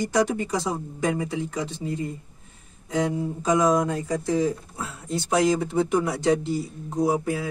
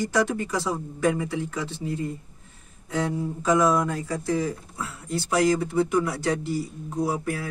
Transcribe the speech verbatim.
kita tu because of band Metallica tu sendiri. And kalau nak kata inspire betul-betul nak jadi go apa yang